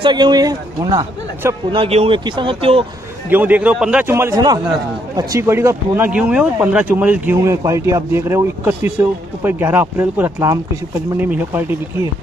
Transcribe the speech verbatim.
कैसा गेहूँ है? पूना। अच्छा पूना गेहूँ है। किसान साथियों गेहूँ देख रहे हो पंद्रह चुम्बालीस है ना, अच्छी क्वालिटी का पूना गेहूँ है और पंद्रह चुम्बालीस गेहूँ है। क्वालिटी आप देख रहे हो इकतीस रुपये ग्यारह अप्रैल को रतलाम कृषि उपज मंडी में यह क्वालिटी बिकी है।